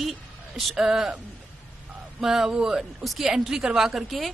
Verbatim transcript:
वो उसकी एंट्री करवा करके